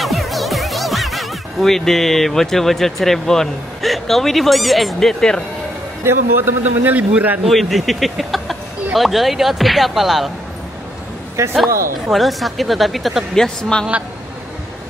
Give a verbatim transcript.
Widih, bocil-bocil Cirebon. Kamu ini baju S D, Tir. Dia membawa teman-temannya liburan. Widih. Oh, jadi ini outfitnya apa, Lal? Casual. Padahal sakit loh, tapi tetap dia semangat.